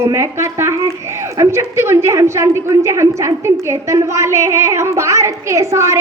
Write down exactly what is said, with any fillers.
मैं कहता है हम शक्ति कुंज, हम शांति कुंज, हम शांति के तन वाले हैं, हम भारत के सारे